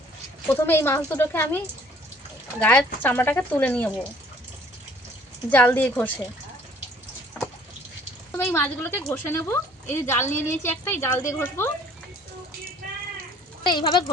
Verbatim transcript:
প্রথমে এই মাছ দুটোকে আমি গায়ের চামড়াটাকে তুলে নেব জাল দিয়ে ঘষে। প্রথমে এই মাছগুলোকে ঘষে নেব। এই জাল নিয়ে নিয়েছি একটা, এই জাল দিয়ে ঘষবো এইভাবে।